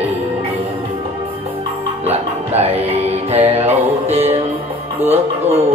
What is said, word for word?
lặng đầy theo tiếng bước u